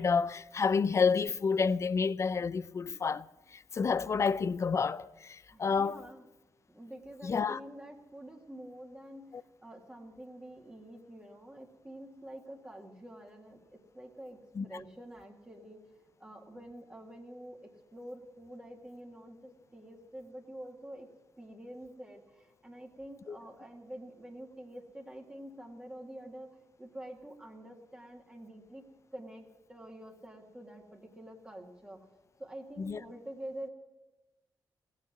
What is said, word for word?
uh, having healthy food, and they make the healthy food fun. So that's what I think about. uh, Yeah, because I yeah. feel that food is more than uh, something we eat, you know, it feels like a culture and it- it's like an expression actually. Uh, when uh, when you explore food, I think you not just taste it, but you also experience it. And I think, uh, and when when you taste it, I think somewhere or the other you try to understand and deeply connect uh, yourself to that particular culture. So I think Yeah. altogether